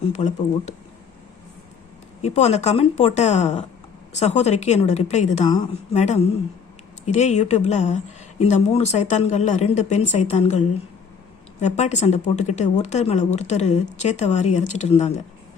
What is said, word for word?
உன் பொழப்பு ஓட்டு. இப்போது அந்த கமெண்ட் போட்ட சகோதரிக்கு என்னோடய ரிப்ளை இதுதான். மேடம், இதே யூடியூப்பில் இந்த மூணு சைத்தான்களில் ரெண்டு பெண் சைத்தான்கள் வெப்பாட்டி சண்டை போட்டுக்கிட்டு ஒருத்தர் மேலே ஒருத்தர் சேத்த வாரி இறைச்சிட்டு இருந்தாங்க.